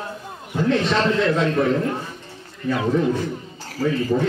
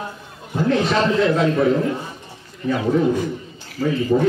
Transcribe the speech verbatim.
भन्ने हिसाबले चाहिँ अगाडि बढ्यौँ। यहाँ हुँदै हुँदै मैले